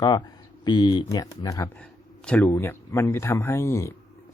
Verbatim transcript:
ก็ปีเนี่ยนะครับฉลูเนี่ยมันทำให้